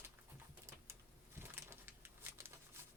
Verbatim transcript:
(no speech)